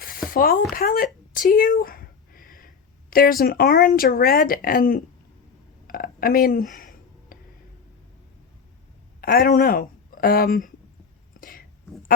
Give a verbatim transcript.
fall palette to you. There's an orange, a red, and uh, I mean, I don't know. Um,